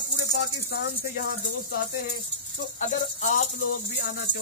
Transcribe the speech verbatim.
पूरे पाकिस्तान से यहाँ दोस्त आते हैं। तो अगर आप लोग भी आना चाहो